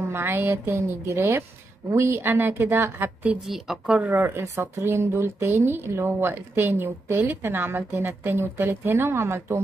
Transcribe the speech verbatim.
معايا تاني جراف، وانا كده هبتدي اكرر السطرين دول تاني اللي هو التاني والتالت. انا عملت هنا التاني والتالت هنا وعملتهم